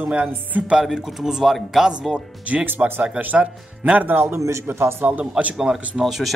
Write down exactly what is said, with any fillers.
Yani süper bir kutumuz var. Gazlord G X Box arkadaşlar. Nereden aldım? Magic ve Tas'tan aldım. Açıklamalar kısmında alışveriş